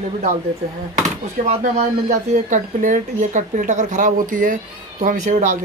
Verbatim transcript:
भी डाल देते हैं। उसके बाद में हमें मिल जाती है कट प्लेट। ये कट प्लेट अगर ख़राब होती है तो हम इसे भी डाल देते हैं।